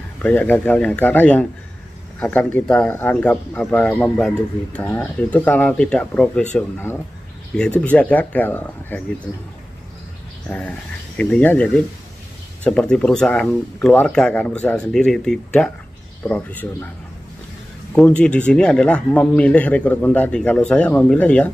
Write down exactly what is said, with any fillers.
banyak gagalnya. Karena yang akan kita anggap apa membantu kita itu karena tidak profesional, ya itu bisa gagal kayak gitu. Nah, intinya jadi seperti perusahaan keluarga kan, perusahaan sendiri tidak profesional. Kunci di sini adalah memilih rekrutmen tadi. Kalau saya memilih ya